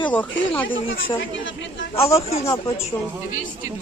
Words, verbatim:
Лохина, дивіться. А лохина по чому?